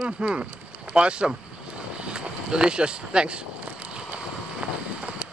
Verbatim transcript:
Mm-hmm. Awesome. Delicious. Thanks.